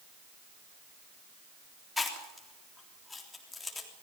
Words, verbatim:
(no speech)